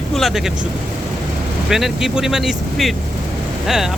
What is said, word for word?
গুলা দেখেন শুধু ট্রেনের কি পরিমাণ স্পিড। হ্যাঁ,